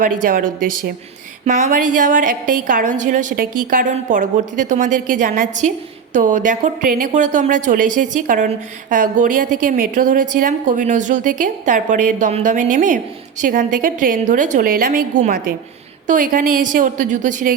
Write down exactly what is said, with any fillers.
বাড়ি যাওয়ার উদ্দেশ্যে। মামাবাড়ি যাওয়ার একটাই কারণ ছিল, সেটা কি কারণ পরবর্তীতে তোমাদেরকে জানাচ্ছি। তো দেখো ট্রেনে করে তো আমরা চলে এসেছি, কারণ গড়িয়া থেকে মেট্রো ধরেছিলাম কবি নজরুল থেকে, তারপরে দমদমে নেমে সেখান থেকে ট্রেন ধরে চলে এলাম এই গুমাতে। তো এখানে এসে ওর তো জুতো ছিঁড়ে